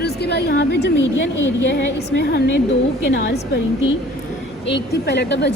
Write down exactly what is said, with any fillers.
उसके बाद यहाँ पे जो मीडियन एरिया है इसमें हमने दो कैनाल्स पड़ी थी। एक थी पैलेट ऑफ